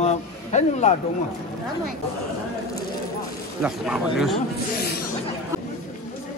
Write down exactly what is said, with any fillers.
还能拉动吗？那麻烦就是。